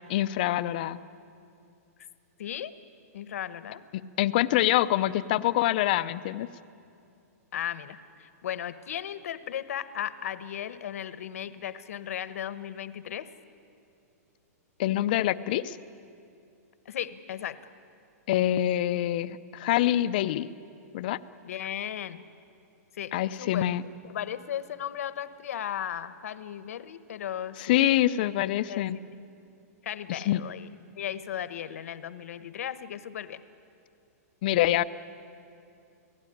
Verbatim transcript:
infravalorada. ¿Sí? ¿Infravalorada? Encuentro yo como que está poco valorada, ¿me entiendes? Ah, mira. Bueno, ¿quién interpreta a Ariel en el remake de Acción Real de dos mil veintitrés? ¿El nombre de la actriz? Sí, exacto. Eh, Halle Bailey, ¿verdad? Bien. Sí, Ay, sí me... me parece ese nombre a otra actriz, a Halle Berry, pero... Sí, se parece. Halle Bailey. Ella hizo de Ariel en el dos mil veintitrés, así que súper bien. Mira, ya